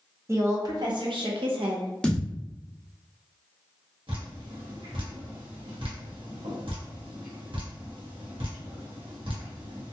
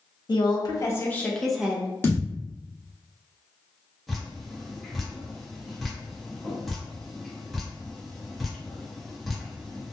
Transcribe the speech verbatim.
The old professor shook his head.